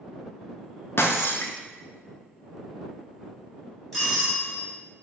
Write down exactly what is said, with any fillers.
(no speech)